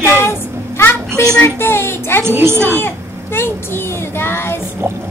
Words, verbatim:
guys. Happy birthday to me. Thank you, guys.